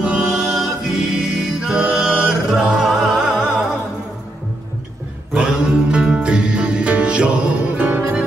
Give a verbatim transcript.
Pantijol